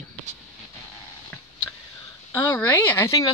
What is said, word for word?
Alright, I think that's